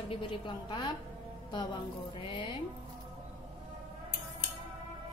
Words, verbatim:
Diberi pelengkap bawang goreng,